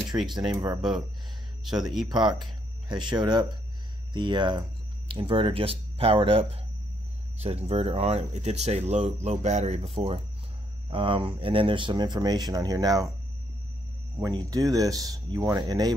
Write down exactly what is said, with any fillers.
Intrigue is the name of our boat. So the Epoch has showed up. The uh, inverter just powered up. It said inverter on. It, it did say low low battery before. Um, and then there's some information on here. Now, when you do this, you want to enable